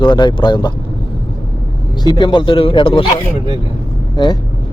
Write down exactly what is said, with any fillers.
എൻ്റെ അഭിപ്രായം എന്താ? സി പി എം പോലത്തെ ഒരു ഇടതുപക്ഷം ഏഹ്